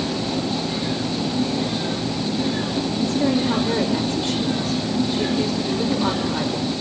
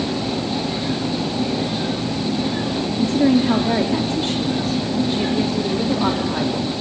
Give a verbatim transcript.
It's doing how very nice.